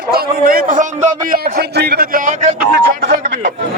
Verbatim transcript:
ਤੁਹਾਨੂੰ ਨਹੀਂ ਪਸੰਦ ਆਉਂਦੀ ਐਕਸ਼ਨ ਸ਼ੀਟ ਤੇ ਜਾ ਕੇ ਤੁਸੀਂ ਛੱਡ ਸਕਦੇ ਹੋ।